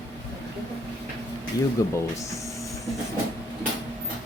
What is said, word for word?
Hugo Boss.